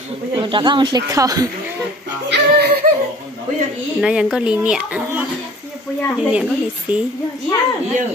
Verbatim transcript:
Đó có một lịch khâu. Nó vẫn có lý niệm. Lý niệm có lý xí.